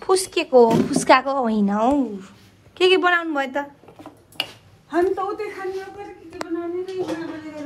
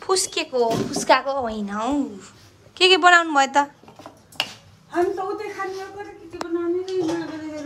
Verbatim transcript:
फुस्केको फुस्काको होइन हौ के के बनाउनु भयो त हामी त उतै खाने